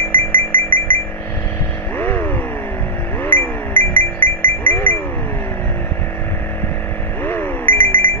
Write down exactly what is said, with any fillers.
(no speech)